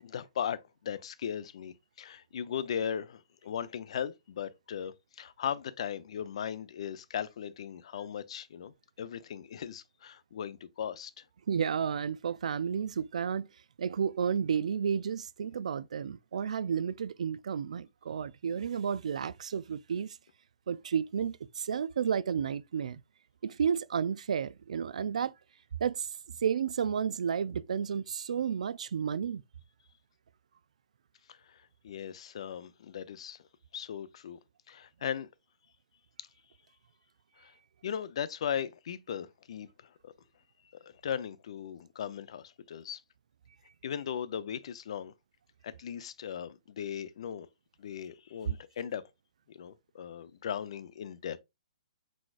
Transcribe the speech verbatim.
The part that scares me. You go there wanting help, but uh, half the time your mind is calculating how much, you know, everything is going to cost. Yeah, and for families who can't, like who earn daily wages, think about them, or have limited income. My God, hearing about lakhs of rupees for treatment itself is like a nightmare. It feels unfair, you know, and that that's saving someone's life depends on so much money. Yes, um, that is so true. And, you know, that's why people keep uh, turning to government hospitals. Even though the wait is long, at least uh, they know they won't end up, you know, uh, drowning in debt.